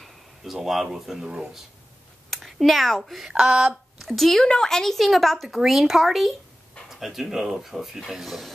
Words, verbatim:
is allowed within the rules. Now, uh, do you know anything about the Green Party? I do know a few things about it.